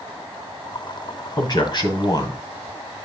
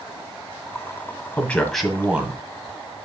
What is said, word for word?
Objection one.